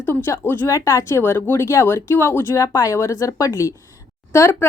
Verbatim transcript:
तुमच्या उजव्या टाचेवर, गुडघ्यावर किंवा उजव्या पायावर जर पडली तर